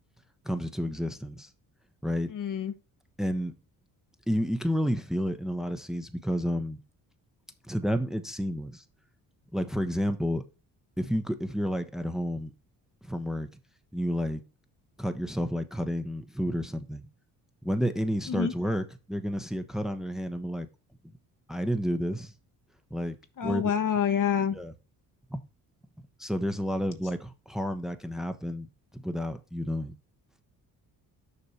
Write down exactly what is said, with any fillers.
comes into existence, right? Mm. And you you can really feel it in a lot of scenes because um to them it's seamless. Like for example, if you if you're like at home from work and you like cut yourself like cutting food or something, when the innie starts mm-hmm. work, they're gonna see a cut on their hand and be like, I didn't do this. Like oh wow, yeah. yeah. So there's a lot of like harm that can happen without you knowing.